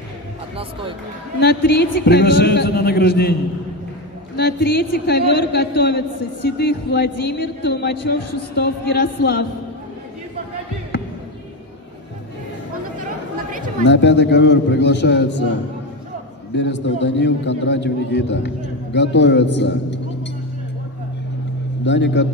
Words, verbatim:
Одна стойка. На третий приглашаются ковер... на награждение. На третий ковер готовятся Седых Владимир, Толмачев, Шустов, Ярослав. На пятый ковер приглашаются Берестов Данил, Кондратьев Никита. Готовятся Даня